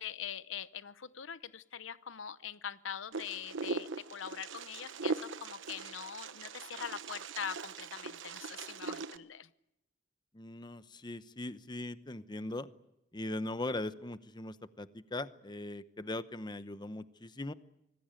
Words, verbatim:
eh eh, en un futuro y que tú estarías como encantado de de de colaborar con ellos, y eso es como que no no te cierra la puerta completamente, no sé si me hago entender. No, sí, sí, sí, te entiendo. Y de nuevo agradezco muchísimo esta plática. Eh, creo que me ayudó muchísimo.